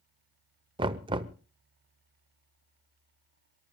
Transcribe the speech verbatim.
(no speech)